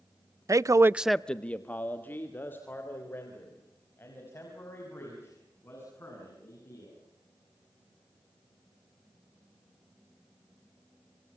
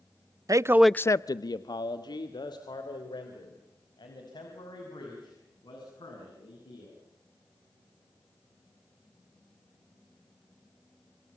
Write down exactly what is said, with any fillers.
Heiko accepted the apology, thus heartily rendered, and the temporary breach was permanently healed.